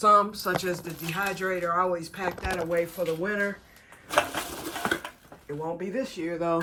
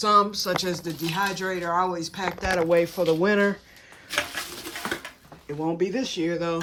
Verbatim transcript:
Some, such as the dehydrator, I always pack that away for the winter. It won't be this year, though.